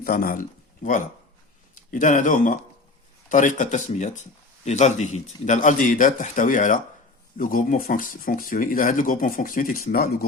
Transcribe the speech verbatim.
قنال. فوالا. إذا هادو هما طريقة تسمية لي زالديهيد. إذا الألديهيدات تحتوي على لو غروبمون فونكسيوني. إذا هاد لو غروبمون فونكسيوني تيتسمى لو